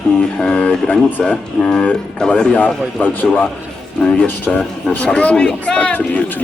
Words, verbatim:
granice, kawaleria walczyła jeszcze szarżując, tak? czyli, czyli